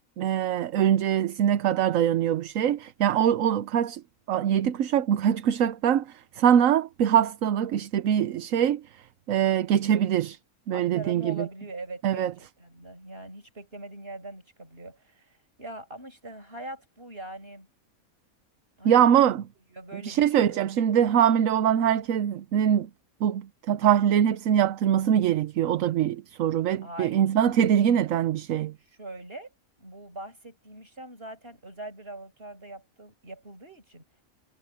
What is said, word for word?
Ee, öncesine kadar dayanıyor bu şey. Yani o, o kaç a- yedi kuşak mı kaç kuşaktan sana bir hastalık işte bir şey e, geçebilir böyle dediğin Aktarımı gibi. olabiliyor, evet, Evet. gerçekten de. Yani hiç beklemediğin yerden de çıkabiliyor. Ya ama işte hayat bu yani. Ya Hayat böyle ama geliyor, bir böyle şey gidiyor. söyleyeceğim. Şimdi hamile olan herkesin bu ta- tahlillerin hepsini yaptırması mı gerekiyor? O da bir soru ve bir Hayır. insanı tedirgin eden bir şey. Şöyle, bu bahsettiğim işlem zaten özel bir laboratuvarda yaptı, yapıldığı için